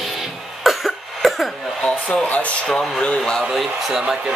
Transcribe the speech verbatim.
Also, I strum really loudly, so that might get